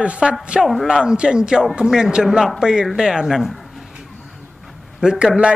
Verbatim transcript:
sát trong lăng trên châu có miền chân là bê lẻ nằng rồi cần lại